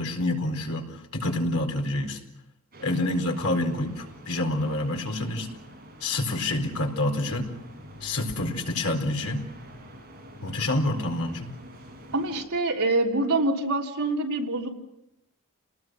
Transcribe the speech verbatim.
Şu niye konuşuyor? Dikkatimi dağıtıyor diyeceksin. Evden en güzel kahveni koyup pijamanla beraber çalışabilirsin. Sıfır şey dikkat dağıtıcı, sıfır işte çeldirici. Muhteşem bir ortam bence. Ama işte e, burada motivasyonda bir bozukluk